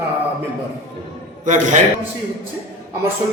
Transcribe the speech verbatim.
member হচ্ছে আমার সঙ্গে